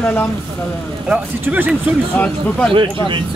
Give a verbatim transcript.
La lame. Alors si tu veux j'ai une solution. Ah, tu peux pas aller oui, trop bas.